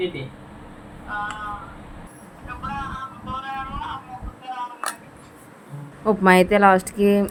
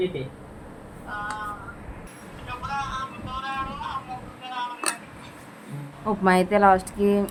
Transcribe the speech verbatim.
Hindi. Upma అయితే లాస్ట్కి